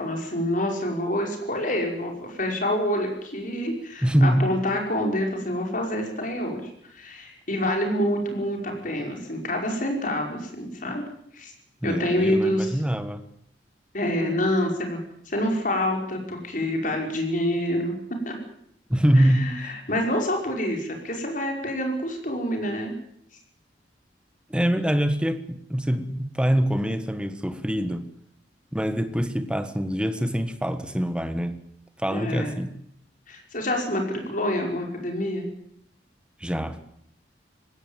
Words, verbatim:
Assim, nossa, eu vou escolher, vou fechar o olho aqui, apontar com o dedo, assim, vou fazer esse trem hoje. E vale muito, muito a pena, assim, cada centavo, assim, sabe? Eu tenho É, eu não ido, imaginava. é, não, você não, você não falta porque vale dinheiro. Mas não só por isso, é porque você vai pegando costume, né? É verdade, acho que é- você vai no começo é meio sofrido, mas depois que passa uns dias você sente falta se não vai, né? Falam que é assim. Você já se matriculou em alguma academia? Já.